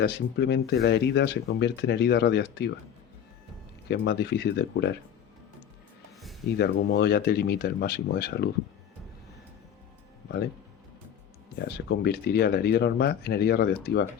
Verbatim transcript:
Simplemente la herida se convierte en herida radiactiva, que es más difícil de curar. Y de algún modo ya te limita el máximo de salud. ¿Vale? Ya se convertiría la herida normal en herida radiactiva.